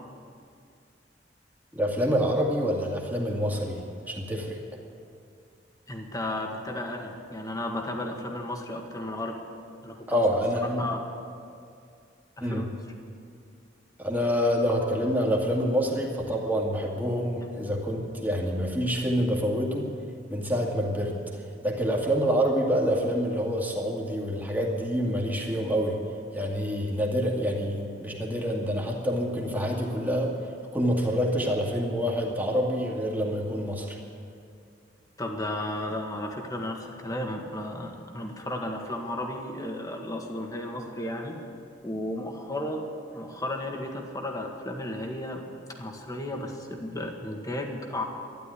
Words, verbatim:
الافلام العربي ولا الافلام المصري عشان تفرق؟ انت بتتابع انا يعني انا بتابع الافلام المصري اكتر من العربي. انا كنت اه بسمع انا الصراحه افلام مم. المصري. انا لو اتكلمنا على الافلام المصري فطبعا بحبهم، اذا كنت يعني ما فيش فيلم بفوته من ساعه ما كبرت. لكن الافلام العربي بقى، الافلام اللي هو السعودي والحاجات دي ماليش فيهم قوي. يعني نادرا، يعني مش نادرا، ده انا حتى ممكن في حياتي كلها اكون ما اتفرجتش على فيلم واحد عربي غير لما يكون مصري. طب ده, ده على فكره انا نفس الكلام. انا انا بتفرج على افلام عربي، آه، اللي اقصد ان هي مصري يعني. ومؤخرا مؤخرا يعني بقيت اتفرج على الافلام اللي هي مصريه بس بانتاج اعلى.